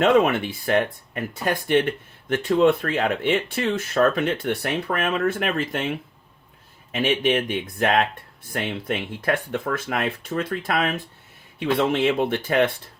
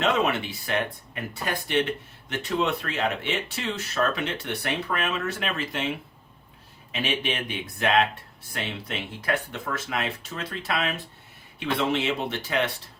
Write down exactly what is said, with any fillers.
another one of these sets and tested the two oh three out of it too, sharpened it to the same parameters and everything, and it did the exact same thing. He tested the first knife two or three times. He was only able to test